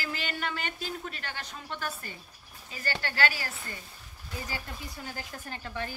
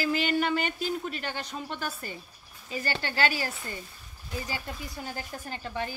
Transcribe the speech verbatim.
মেয়ের নামে তিন কোটি টাকা সম্পদ আছে, এই যে একটা গাড়ি আছে, এই যে একটা পিছনে দেখতেছেন একটা বাড়ি